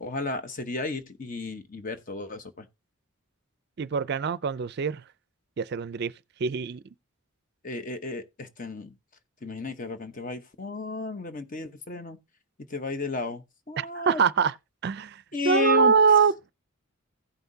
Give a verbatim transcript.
Ojalá sería ir y, y ver todo eso, pues. ¿Y por qué no conducir y hacer un drift? Jiji. Eh, eh, eh, este, ¿te imaginas que de repente va y ¡fum! Le metes el freno y te va y de lado? ¡Fum! Y ¡No!